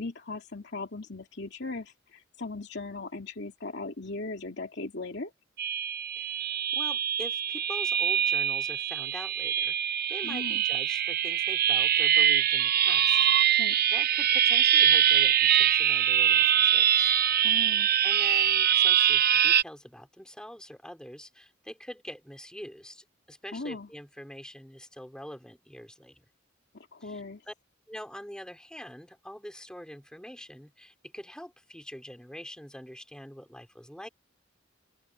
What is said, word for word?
maybe cause some problems in the future if someone's journal entries got out years or decades later? Well, if people's old journals are found out later, they might be Mm, judged for things they felt or believed in the past. right. That could potentially hurt their reputation or their relationships. Oh, And then sensitive details about themselves or others, they could get misused, especially if oh, the information is still relevant years later. of But course. you know, on the other hand, all this stored information, it could help future generations understand what life was like